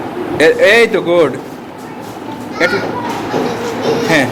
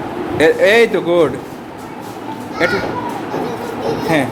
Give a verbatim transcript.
এই তো গুড। হ্যাঁ